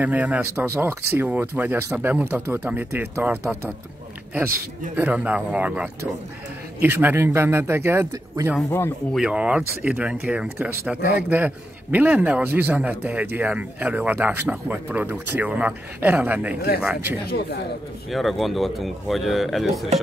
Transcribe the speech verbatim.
Én ezt az akciót, vagy ezt a bemutatót, amit itt tartatott, ezt örömmel hallgattuk. Ismerünk benneteket, ugyan van új arc időnként köztetek, de mi lenne az üzenete egy ilyen előadásnak vagy produkciónak? Erre lennénk kíváncsi. Mi arra gondoltunk, hogy először is